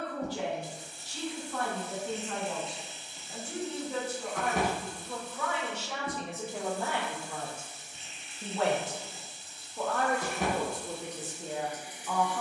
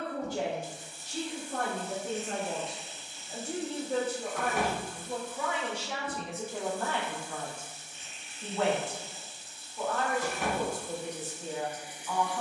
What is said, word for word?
Call Jane. She can find me the things I want. And do you go to your Irish people who are crying and shouting as if they were mad with fright. He went. For Irish courts will bid us here. Our